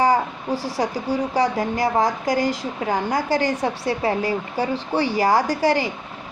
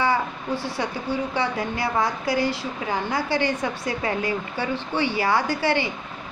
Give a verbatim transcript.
उस सतगुरु का धन्यवाद करें, शुक्राना करें, सबसे पहले उठकर उसको याद करें